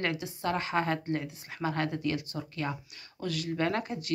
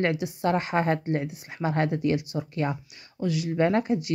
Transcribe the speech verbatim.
العدس الصراحه هاد العدس الاحمر هذا ديال تركيا والجلبانه كتجي